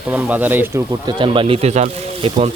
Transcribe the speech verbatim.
বর্তমান বাজারে স্টোর করতে চান বা নিতে চান এই